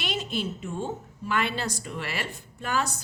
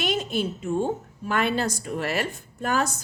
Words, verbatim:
into minus twelve plus